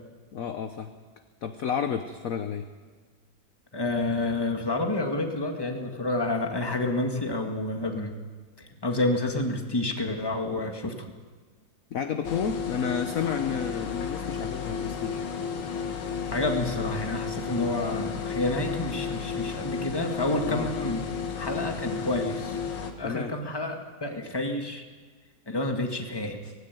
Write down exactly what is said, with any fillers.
اه اه فاهمك. طب في العربي بتتفرج على ايه؟ آه في العربي أغلبية الوقت يعني بتفرج على أي حاجة رومانسي أو أو زي مسلسل برستيج كده لو شفته. عجبك هو؟ انا سامع ان ان الناس مش عاجبها برستيج. عجبني الصراحة، يعني أنا حسيت إن هو هي نهايته مش مش مش قد كده، في أول اه كام حلقة كان كويس، آخر كام تمام. حلقة بدأ يخيش، اللي هو أنا مبقتش فاهم.